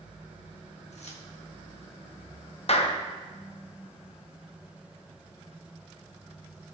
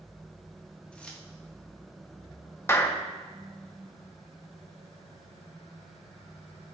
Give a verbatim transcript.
(no speech)